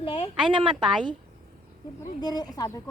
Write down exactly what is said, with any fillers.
Ay, namatay? Siyempre, dire, sabi ko.